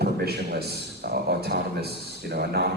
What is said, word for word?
permissionless, uh, autonomous, you know, anonymous